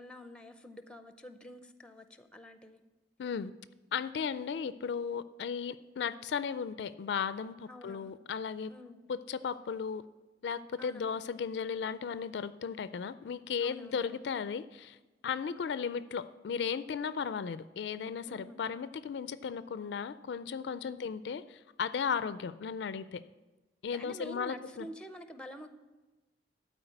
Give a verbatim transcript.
ఏమన్నా ఉన్నాయా? ఫుడ్ కావచ్చు, డ్రింక్స్ కావచ్చు అలాంటివి? హ్మ్. అంటే అండి ఇప్పుడు ఈ నట్స్ అనేవుంటాయి. బాదం పప్పులు, అవునవును. అలాగే హ్మ్. పుచ్చ పప్పులు, లేకపోతే అవునవును. దోస గింజలు ఇలాంటివన్నీ దొరుకుతుంటాయి కదా! మీకేది అవునవును. దొరికితే అది అన్నీ కూడా లిమిట్‌లో. మీరేం తిన్నా పర్వాలేదు. ఏదైనా సరే హుహు. పరిమితికి మించి తినకుండా కొంచెం కొంచెం హ్మ్. తింటే అదే ఆరోగ్యం నన్నడిగితే. ఏదో అంటే మెయిన్ సినిమాలో నట్స్ చెప్పినట్టు నుంచే మనకి బలం